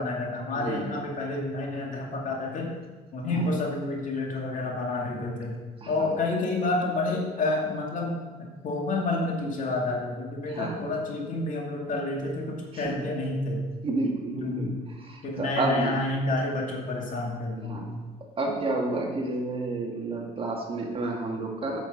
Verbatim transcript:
लेकिन हमारे यहाँ पे पहले नए नए अध्यापक आते थे, उन्हीं को सब इन्विजिलेटर वगैरह बना देते थे। और कई कई बार तो बड़े आ, मतलब कोमल मन में टीचर आ जाते थे कि बेटा हाँ थोड़ा चीटिंग भी हम लोग कर लेते थे, कुछ कहते नहीं थे। जी, बिल्कुल बिल्कुल। कि तो नए नए अब आए हैं, क्या ही बच्चों को परेशान करेंगे। हाँ, अब क्या हुआ कि जैसे मतलब क्लास में अ, हम लोग का